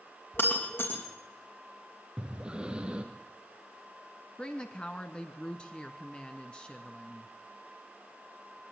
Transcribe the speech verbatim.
Bring the cowardly brute here, commanded Chivellin.